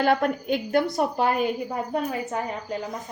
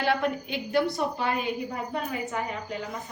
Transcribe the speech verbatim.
मला पण एकदम सोपा आहे. हे भात बनवायचा आहे आपल्याला. मसाला